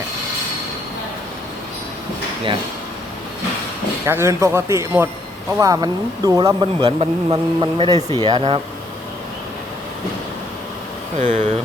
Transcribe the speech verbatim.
เนี่ยอย่างอื่นปกติหมดเพราะว่ามันดูแล้วมันเหมือนมันมันมันไม่ได้เสียนะครับเออ